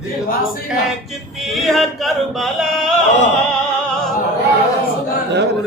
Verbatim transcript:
ਖਿੱਚਤੀ ਹੈ ਕਰਬਲਾ।